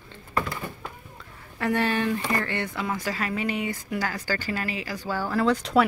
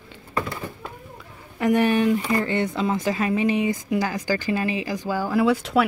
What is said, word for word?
And then here is a Monster High Minis, and that is thirteen ninety-eight as well, and it was twenty.